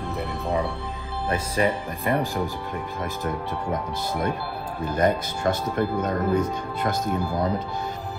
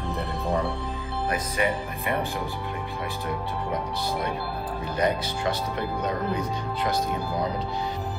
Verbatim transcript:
that environment. They sat, they found themselves a place to, to put up and sleep, relax, trust the people they were with, trust the environment.